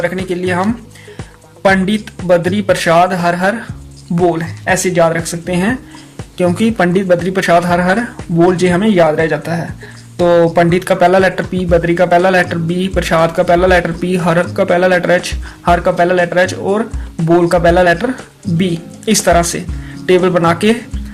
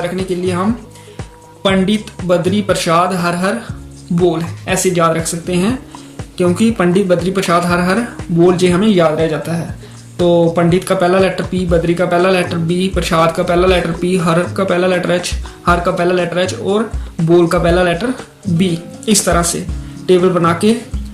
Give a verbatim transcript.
रखने के लिए हम पंडित बद्री प्रसाद हर हर बोल ऐसे याद रख सकते हैं, क्योंकि पंडित बद्री प्रसाद हर हर बोल जी हमें याद रह जाता है। तो पंडित का पहला लेटर पी, बद्री का पहला लेटर बी, प्रसाद का पहला लेटर पी, हर का पहला लेटर एच, हर का पहला लेटर एच और बोल का पहला लेटर बी। इस तरह से टेबल बना के